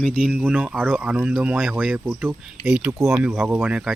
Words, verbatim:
আমি দিনগুলো আরও আনন্দময় হয়ে উঠুক এইটুকু আমি ভগবানের কাছে